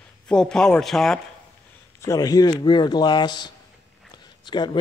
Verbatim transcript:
Full power top. It's got a heated rear glass. It's got